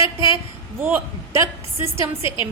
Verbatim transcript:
है वो duct system से